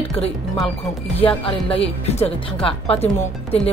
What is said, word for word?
kri malkhong yang ale lai phija ga thanga patimo